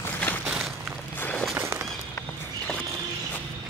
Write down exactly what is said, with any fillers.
(no speech)